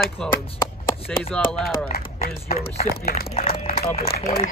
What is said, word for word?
Cyclones, Cesar Lara is your recipient of the twenty